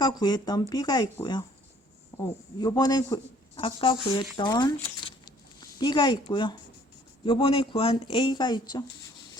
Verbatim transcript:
아까 구했던 B가 있고요. 오, 요번에 구, 아까 구했던 B가 있고요. 요번에 구한 A가 있죠.